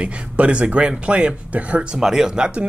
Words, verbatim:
but it's a grand plan to hurt somebody else, not to